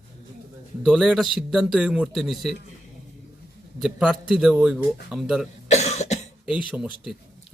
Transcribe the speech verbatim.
দলে একটা সিদ্ধান্ত এই মুহূর্তে নিছে যে প্রার্থী দেব হইব আমাদের এই সমষ্টি